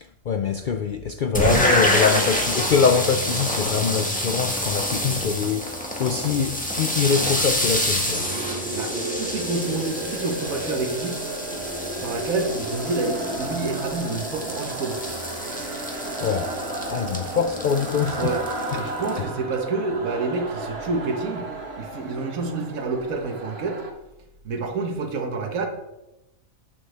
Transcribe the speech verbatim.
Ouais, mais est-ce que, est-ce que vraiment euh, l'avantage, est-ce que l'avantage physique c'est vraiment la différence quand la technique elle est aussi i- irréprochable que la tienne, quoi. Ah, tout ce qui est au combattu avec dix dans la cage, je me dis, la lui est rapide, mais force hors du commun. Ouais. Ah, il a une force hors du commun. Ouais. Et je pense que c'est parce que bah, les mecs qui se tuent au cutting, ils, fi- ils ont une chance de finir à l'hôpital quand ils font un cut, mais par contre, une fois qu'ils rentrent dans la cage,